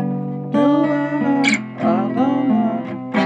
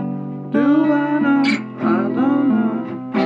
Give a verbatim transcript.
(no speech)